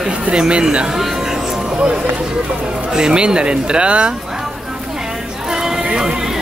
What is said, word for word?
Es tremenda. Tremenda la entrada.